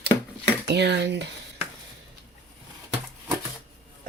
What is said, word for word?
And